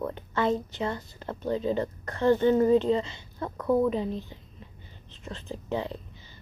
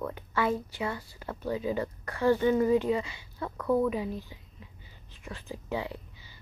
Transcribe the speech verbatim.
But I just uploaded a cousin video. It's not called anything. It's just a day.